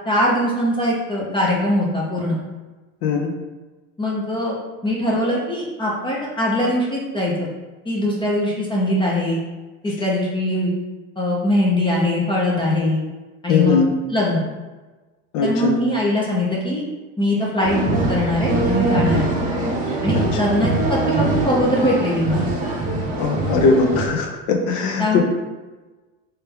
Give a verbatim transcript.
चार दिवसांचा एक अ, कार्यक्रम होता पूर्ण. हं. मग अ, मी ठरवलं, की आपण आदल्या दिवशीच जायचं, की दुसऱ्या दिवशी संगीत आहे, तिसऱ्या दिवशी अ, मेहंदी आहे, हळद आहे आणि हं, हं. मग लग्न. तर मग अच्छा. मी आईला सांगितलं, की "मी इथं फ्लाइट बुक करणार आहे आणि मी जाणार आहे." आणि अच्छा. लग्नाची पत्रिका पण बरोबर भेटलेली मला. अ, अरे वाह! त्या